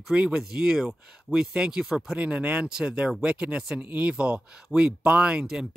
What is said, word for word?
agree with you. We thank you for putting an end to their wickedness and evil. We bind and